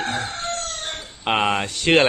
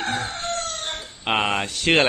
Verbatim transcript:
อ่าชื่ออะไร